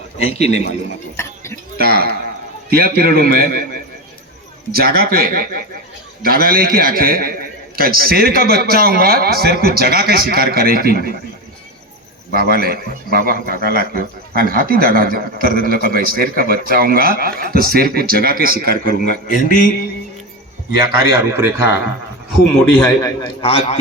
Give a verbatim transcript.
एक ही नहीं मालूम ता त्या पीरियड में जगह पे दादा लेके आके का शेर का बच्चा होगा, शेर को जगह के शिकार करेगी बाबा ने बाबा दादा ला क्यों हाथी दादा उत्तर दे का भाई शेर का बच्चा होगा तो शेर को जगह के शिकार करूंगा। एंडी या कार्य रूपरेखा खूब मोटी है। आज